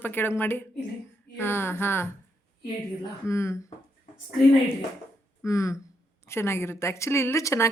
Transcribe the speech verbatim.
ಸ್ವಲ್ಪ ಕೆಳಗೆ ಮಾಡಿ. ಹಾಂ ಹಾಂ ಹ್ಞೂ ಸ್ಕ್ರೀನ್ ಹ್ಞೂ ಚೆನ್ನಾಗಿರುತ್ತೆ ಆ್ಯಕ್ಚುಲಿ ಇಲ್ಲೂ ಚೆನ್ನಾಗಿ